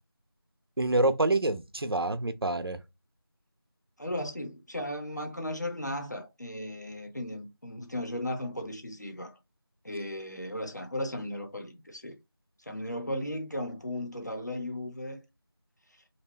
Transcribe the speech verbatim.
In Europa League ci va, mi pare. Allora sì, cioè, manca una giornata, e quindi un'ultima giornata un po' decisiva. E ora, siamo, ora siamo in Europa League, sì. Siamo in Europa League a un punto dalla Juve.